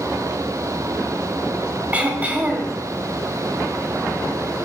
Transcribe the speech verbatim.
(no speech)